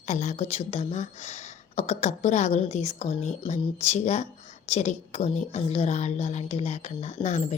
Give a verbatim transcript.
ఎలాగో చూద్దామా. ఒక కప్పు రాగులు తీసుకొని మంచిగా చెరుక్కొని అందులో రాళ్ళు అలాంటివి లేకుండా నానబెట్టి